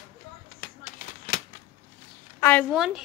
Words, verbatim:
I want